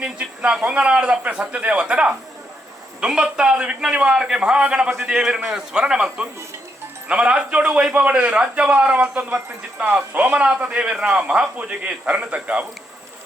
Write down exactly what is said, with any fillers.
ನಿಂಚಿತ್ನ ಕೊಂಗನಾಡ ದಪ್ಪೆ ಸತ್ಯದೇವತೆನ ದುಂಬತ್ತಾದ ವಿಘ್ನ ನಿವಾರಕ್ಕೆ ಮಹಾಗಣಪತಿ ದೇವರನ್ನು ಸ್ಮರಣೆ ಮಲ್ತೊಂದು ನಮ್ಮ ರಾಜ್ಯೋಡು ವೈಭವಡೆ ರಾಜ್ಯಭಾರ ಮಲ್ತೊಂದು ಮತ್ತಿಂಚಿತ್ನ ಸೋಮನಾಥ ದೇವರನ್ನ ಮಹಾಪೂಜೆಗೆ ಶರಣ ತಗ್ಗಾವು